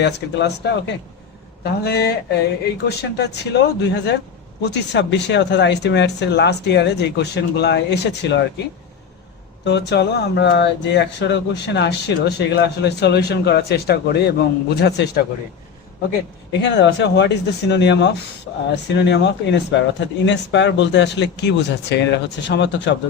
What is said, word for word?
আজকের ক্লাসটা। ওকে, তাহলে এই কোশ্চেনটা ছিল দুই হাজার পঁচিশ ছাব্বিশে অর্থাৎ আইসিটি ম্যাথসের লাস্ট ইয়ারে যে কোশ্চেনগুলো এসেছিল আর কি। তো চলো আমরা যে একশোটা কোশ্চেন আসছিল সেগুলো আসলে সলিউশন করার চেষ্টা করি এবং বোঝার চেষ্টা করি। ওকে, এখানে দেওয়া আছে what is the সিনোনিয়াম of সিনোনিয়াম of inspire, অর্থাৎ ইনস্পায়ার বলতে আসলে কি বোঝাচ্ছে, এটা হচ্ছে সমার্থক শব্দ।